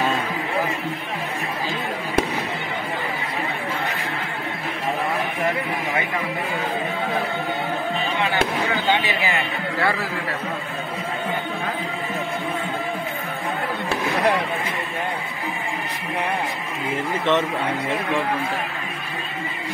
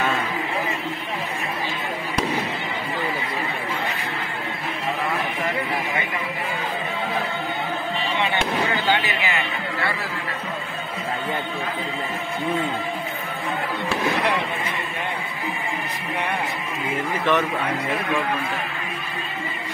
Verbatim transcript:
ஆமா நான் ஊரோட தாண்டி இருக்கேன். கவர் கவர் பண்ணிட்டேன்.